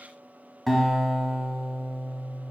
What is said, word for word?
(no speech)